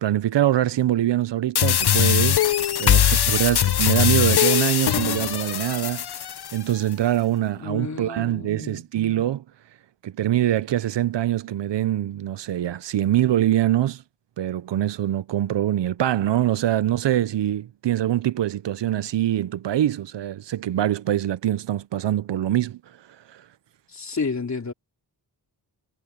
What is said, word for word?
planificar ahorrar cien bolivianos ahorita, se puede, pero la verdad es que me da miedo de que un año cien bolivianos no vale nada. Entonces entrar a, una, a un plan de ese estilo que termine de aquí a sesenta años que me den, no sé, ya cien mil bolivianos, pero con eso no compro ni el pan, ¿no? O sea, no sé si tienes algún tipo de situación así en tu país, o sea, sé que varios países latinos estamos pasando por lo mismo. Sí, te entiendo.